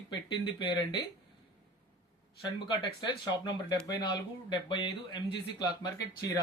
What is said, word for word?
పెట్టింది పేరండి Shanmukha textiles, shop number డెబ్బై నాలుగు డెబ్బై ఐదు ఎంజీసీ క్లాత్ మార్కెట్ చీరాల.